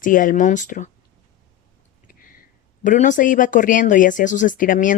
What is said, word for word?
sí al monstruo. Bruno se iba corriendo y hacía sus estiramientos